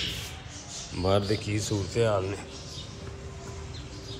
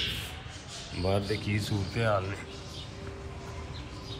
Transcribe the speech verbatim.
बाहर की सूरत हाल ने।